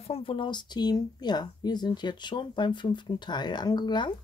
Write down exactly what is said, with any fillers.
vom Wohnhausteam. Ja, wir sind jetzt schon beim fünften Teil angelangt.